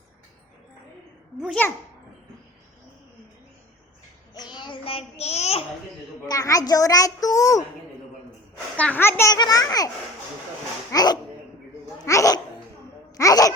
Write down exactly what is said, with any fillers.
भूषण लड़के कहाँ जो रहा है तू? कहाँ देख रहा है? अरे अरे अरे